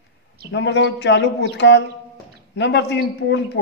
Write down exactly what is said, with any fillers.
number दो चालू भूतकाल, नंबर तीन पूर्ण